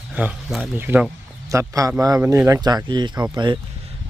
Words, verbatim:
เอาบ้านนี้พี่น้องตัดภาพมาวันนี้หลังจากที่เขาไป